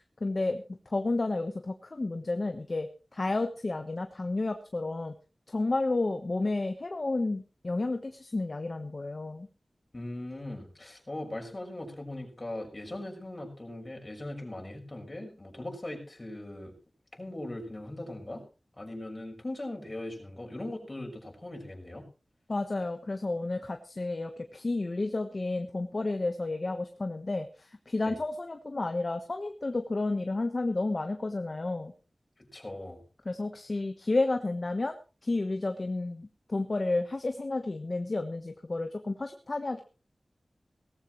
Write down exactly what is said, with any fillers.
근데 더군다나 여기서 더 큰 문제는 이게 다이어트 약이나 당뇨약처럼 정말로 몸에 해로운 영향을 끼칠 수 있는 약이라는 거예요. 음, 어, 말씀하신 거 들어보니까 예전에 생각났던 게, 예전에 좀 많이 했던 게, 뭐 도박 사이트 홍보를 그냥 한다던가, 아니면은 통장 대여해 주는 거, 이런 것들도 다 포함이 되겠네요. 맞아요. 그래서 오늘 같이 이렇게 비윤리적인 돈벌이에 대해서 얘기하고 싶었는데, 비단 네, 청소년뿐만 아니라 성인들도 그런 일을 하는 사람이 너무 많을 거잖아요. 그쵸. 그래서 혹시 기회가 된다면 비윤리적인 돈벌이를 하실 생각이 있는지 없는지 그거를 조금 허심탄회하게